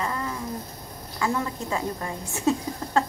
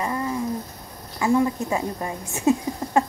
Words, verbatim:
Ay, anong nakita nyo guys?